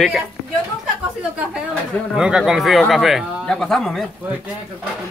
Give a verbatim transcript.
Yo nunca he cocido café. Nunca he cocido café. Ya pasamos, mira.